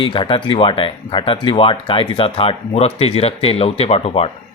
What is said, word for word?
घाटातली वाट आहे. घाटातली वाट काय तिचा थाट, मुरकते जिरकते लवते पाठोपाठ.